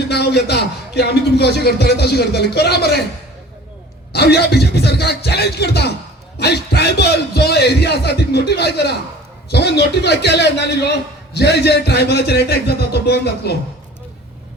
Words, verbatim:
नाव घेता की आम्ही तुमका असे करताले तसे करताले करा मरे आम्ही या बीजेपी सरकार चॅलेंज करता आज ट्रायबल जो एरिया असा ती नोटिफाय करा समज नोटिफाय केले ना जे जे ट्रायबलाचेर अटॅक जाता तो बंद जातलो